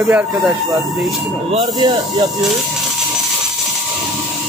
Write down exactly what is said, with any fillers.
Bir arkadaş vardı, değişti mi? Vardiya yapıyoruz.